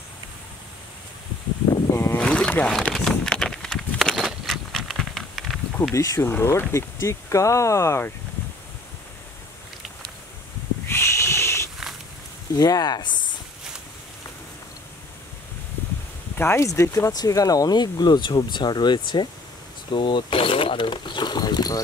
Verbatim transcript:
And guys, খুবই সুন্দর একটি কার। Yes গাইস, দেখতে পাচ্ছ এখানে অনেকগুলো ঝোপঝাড় রয়েছে। তো চলো আরো কিছু